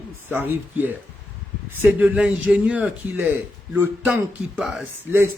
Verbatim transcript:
Ça arrive Pierre. C'est de l'ingénieur qu'il est. Le temps qui passe,